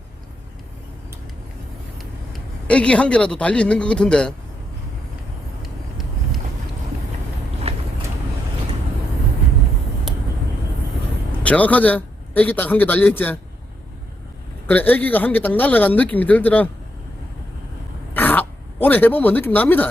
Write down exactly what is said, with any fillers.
애기 한 개라도 달려있는 것 같은데. 정확하지? 애기 딱 한 개 달려있지? 그래, 애기가 한 개 딱 날아간 느낌이 들더라. 다 오래 해보면 느낌 납니다.